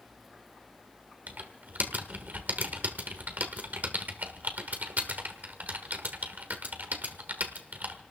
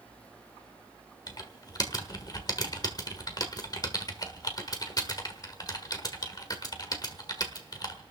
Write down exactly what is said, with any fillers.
(no speech)